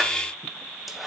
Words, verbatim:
(no speech)